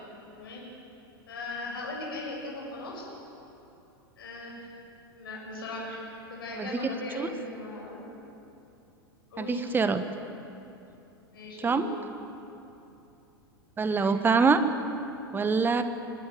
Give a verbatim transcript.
تمام. آه هقول لك اي اجابه وخلاص. آه لا بصراحه تبقى اجابه بديكي خاطئه تشوز، جدا. هديك اختيارات: ماشي. ترامب ولا اوباما ولا